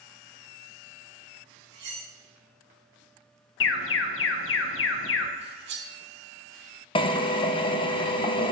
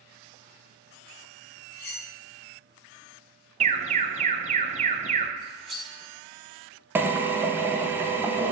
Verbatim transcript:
(no speech)